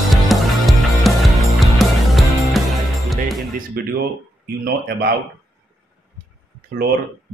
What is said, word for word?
Today in this video you know about floor